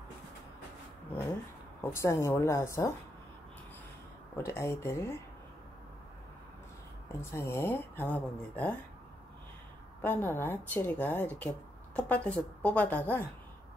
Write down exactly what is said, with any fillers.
옥상에 올라와서 우리 아이들 영상에 담아봅니다. 바나나, 체리가 이렇게 텃밭에서 뽑아다가